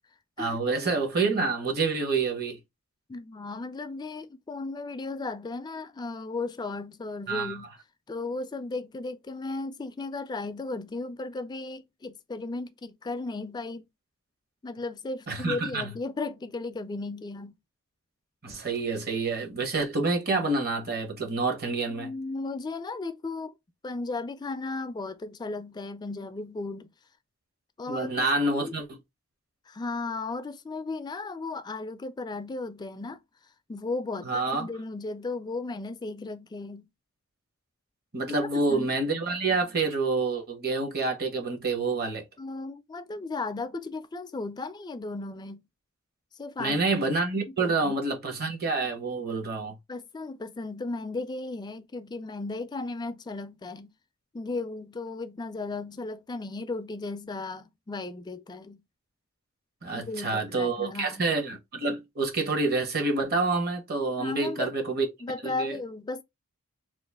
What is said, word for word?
हाँ, वैसा हुई ना, मुझे भी हुई अभी। हाँ मतलब ये फोन में वीडियोस आते हैं ना, अ, वो शॉर्ट्स और रील्स, हाँ। तो वो सब देखते देखते मैं सीखने का ट्राई तो करती हूँ, पर कभी एक्सपेरिमेंट की कर नहीं पाई। मतलब सिर्फ थियोरी आती है, प्रैक्टिकली कभी नहीं किया। सही है, सही है। वैसे तुम्हें क्या बनाना आता है, मतलब नॉर्थ इंडियन में? मुझे ना देखो, पंजाबी खाना बहुत अच्छा लगता है, पंजाबी फूड। और नान वो उसमें, सब? हाँ, और उसमें भी ना वो आलू के पराठे होते हैं ना, वो बहुत पसंद हाँ। है मुझे, तो वो मैंने सीख रखे हैं। तुम्हें मतलब वो पसंद? मैदे वाले या फिर वो गेहूं के आटे के बनते हैं वो वाले? अ, मतलब ज्यादा कुछ डिफरेंस होता नहीं है दोनों में, सिर्फ नहीं आटे नहीं, का बनाना नहीं पड़ रहा हूँ, difference। मतलब पसंद क्या है वो बोल रहा हूँ। पसंद पसंद तो मैदे के ही है, क्योंकि मैदा ही खाने में अच्छा लगता है। गेहूं तो इतना ज्यादा अच्छा लगता नहीं है, रोटी जैसा वाइब देता है। गेहूं का अच्छा, तो पराठा, हाँ। कैसे, मतलब उसकी थोड़ी रेसिपी बताओ हमें, तो हाँ हम भी मैं घर बत, पे को भी ट्राई बता करेंगे। रही हूँ बस।